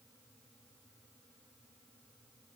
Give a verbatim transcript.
(no speech)